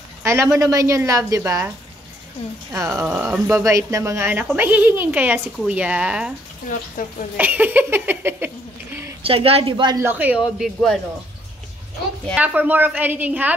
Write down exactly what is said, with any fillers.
Alam mo naman yung love, di ba? Hmm. Oo, ang babait na mga anak ko. May hihingin kaya si kuya? Laptop ko din. Siya ga, di ba? Ang laki, oh. Big one, oh. Yeah. For more of anything happy.